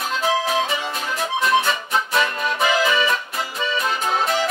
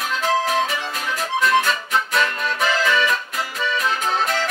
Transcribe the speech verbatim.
(no speech)